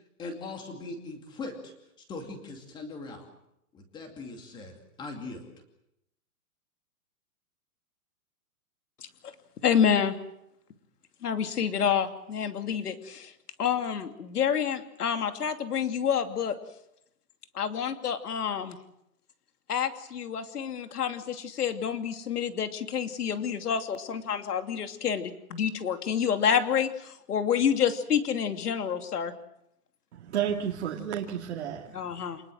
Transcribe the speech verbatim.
and also being equipped so he can send her out. With that being said, I yield. Amen. I receive it all and believe it. Um, Darian, um, I tried to bring you up, but I want to um ask you, I seen in the comments that you said don't be submitted that you can't see your leaders. Also, sometimes our leaders can de- detour. Can you elaborate, or were you just speaking in general, sir? Thank you for thank you for that. Uh-huh.